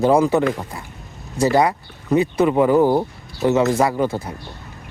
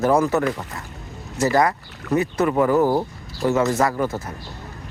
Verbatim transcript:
অন্তরের কথা, যেটা মৃত্যুর পরেও ওইভাবে জাগ্রত থাকবো।